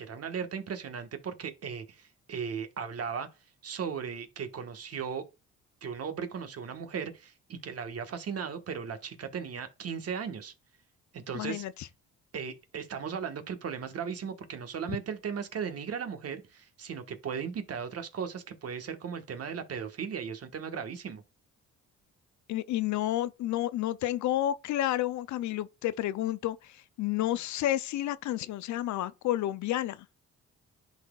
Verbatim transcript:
Era una alerta impresionante porque eh, eh, hablaba sobre que conoció, que un hombre conoció a una mujer y que la había fascinado, pero la chica tenía quince años. Entonces, Imagínate. eh, estamos hablando que el problema es gravísimo porque no solamente el tema es que denigra a la mujer, sino que puede invitar a otras cosas que puede ser como el tema de la pedofilia y es un tema gravísimo. Y, y no, no, no tengo claro, Juan Camilo, te pregunto, no sé si la canción se llamaba Colombiana.